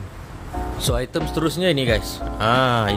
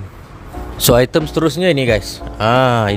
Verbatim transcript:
So item seterusnya ini guys. Ah